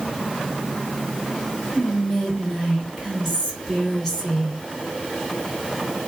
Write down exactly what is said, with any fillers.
Midnight Conspiracy.